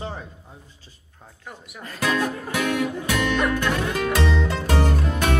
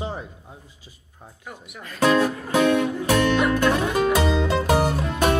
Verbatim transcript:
Sorry, I was just practicing. Oh, sorry.